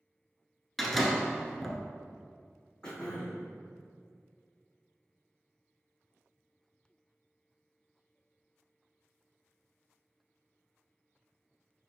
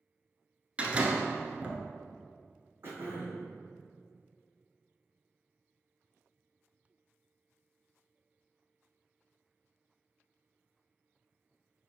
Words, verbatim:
(no speech)